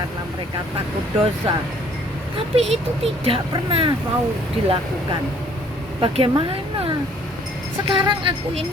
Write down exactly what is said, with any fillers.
karena mereka takut dosa. Tapi itu tidak pernah mau dilakukan. Bagaimana? Sekarang aku ini